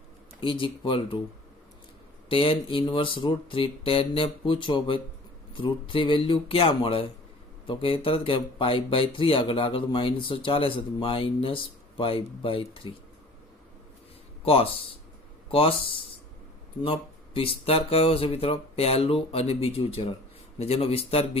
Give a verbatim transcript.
Is equal to tan inverse route three. ટેનને પૂછો ભાઈ route three value ક્યાં મળે, તો કે તરત કે પાઈ બાય થ્રી આગળ આગળ માઇનસ ચાલે છે, તો minus pi by three. Cos કોસનો વિસ્તાર કયો છે મિત્રો? પહેલું અને બીજું ચરણ, અને જેનો વિસ્તાર